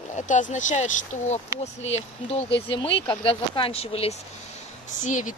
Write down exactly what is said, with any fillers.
Это означает, что после долгой зимы, когда заканчивались все